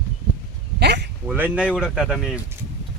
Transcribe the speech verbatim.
બોલાઈ નહીં ઓળખતા તમે એમ.